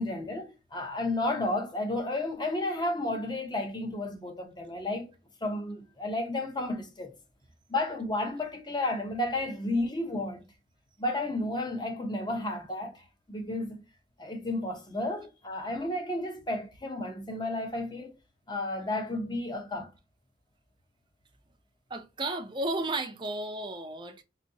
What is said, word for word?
general. Uh, I'm not dogs. I don't. I, I mean, I have moderate liking towards both of them. I like from I like them from a distance. But one particular animal that I really want, but I know I'm, I could never have that because it's impossible. Uh, I mean, I can just pet him once in my life. I feel uh, that would be a cup. A cub. Oh my god.